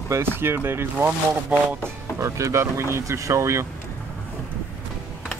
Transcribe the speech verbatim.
But here there is one more boat, okay, that we need to show you.